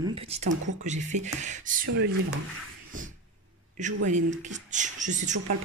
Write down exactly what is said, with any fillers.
Un petit encours que j'ai fait sur le livre Joual and Kitsch. Je sais toujours pas le